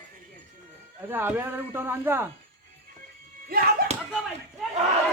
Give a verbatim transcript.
अच्छा, आव्या उठावून आणजा.